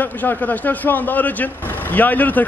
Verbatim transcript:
Arkadaşlar şu anda aracın yayları takılıyor.